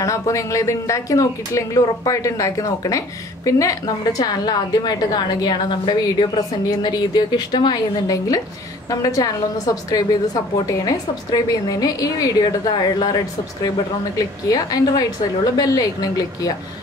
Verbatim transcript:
അപ്പോൾ നിങ്ങൾ ഇത് ഉണ്ടാക്കി നോക്കിയിട്ടില്ലെങ്കിൽ ഉറപ്പായിട്ട് ഉണ്ടാക്കി നോക്കണേ. പിന്നെ നമ്മുടെ ചാനൽ ആദ്യമായിട്ട് കാണുകയാണ്, നമ്മുടെ വീഡിയോ പ്രസന്റ് ചെയ്യുന്ന രീതിയൊക്കെ ഇഷ്ടമായി എന്നുണ്ടെങ്കിൽ നമ്മുടെ ചാനൽ ഒന്ന് സബ്സ്ക്രൈബ് ചെയ്ത് സപ്പോർട്ട് ചെയ്യണേ. സബ്സ്ക്രൈബ് ചെയ്യുന്നതിന് ഈ വീഡിയോയുടെ താഴെയുള്ള റെഡ് സബ്സ്ക്രൈബ് ബട്ടൺ ഒന്ന് ക്ലിക്ക് ചെയ്യുക, അതിൻ്റെ റൈറ്റ് സൈഡിലുള്ള ബെൽ ഐക്കണും ക്ലിക്ക് ചെയ്യുക.